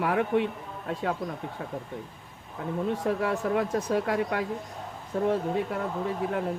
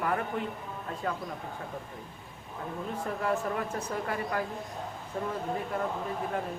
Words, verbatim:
स्मारक होईल अशी आपण अपेक्षा करतोय आणि म्हणून सहकार सर्वांचं सहकार्य पाहिजे. सर्व धुळेकरा धुळे जिल्हा